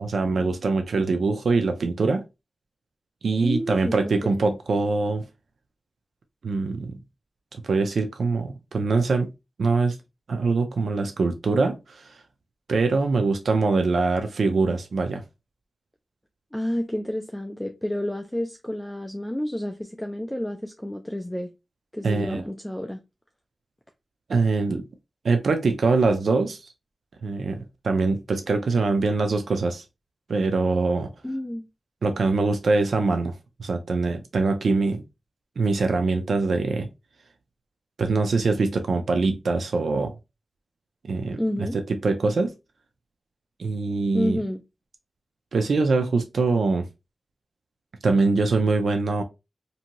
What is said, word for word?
O sea, me gusta mucho el dibujo y la pintura. Y también practico un Mm, poco, mm, se podría decir como, pues no sé, no es algo como la escultura, pero me gusta modelar figuras, vaya. Ah, qué interesante. ¿Pero lo haces con las manos? O sea, físicamente lo haces como tres D, que eso lleva Eh, mucha hora. el- He practicado las dos. Eh, también, pues creo que se me van bien las dos cosas, pero Mm. lo que más me gusta es a mano. O sea, tener, tengo aquí mi, mis herramientas de, pues no sé si has visto como palitas o eh, este Ujú, tipo de cosas. Y ujú. pues sí, o sea, justo también yo soy muy bueno.